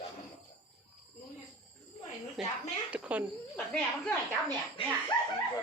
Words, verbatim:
ทุกคนแม่มันเคยจับเนี่ย